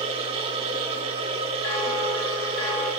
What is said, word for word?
(no speech)